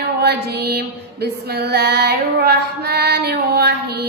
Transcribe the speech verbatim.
الرجيم. بسم الله الرحمن الرحيم.